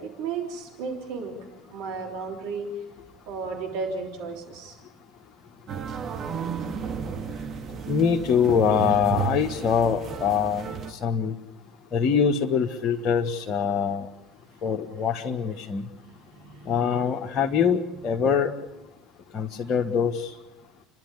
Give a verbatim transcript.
It makes me think my laundry or detergent choices. Me too. Uh, I saw uh, some reusable filters uh, for washing machine. Uh, have you ever considered those?